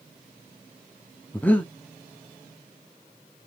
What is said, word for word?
(no speech)